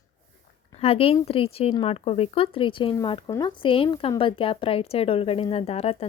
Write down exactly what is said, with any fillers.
Again three chain ಮಾಡ್ಕೋಬೇಕು. Three chain ಮಾಡಿಕೊಂಡು same ಕಂಬದ ಗ್ಯಾಪ್ ರೈಟ್ ಸೈಡ್ ಒಳಗಡೆಯಿಂದ ದಾರ ತಂದು